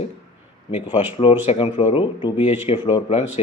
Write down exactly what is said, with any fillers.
మీకు first floor second floor two BHK floor plan